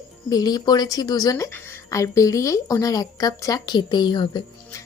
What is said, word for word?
বেরিয়ে পড়েছি দুজনে, আর বেরিয়েই ওনার এক কাপ চা খেতেই হবে।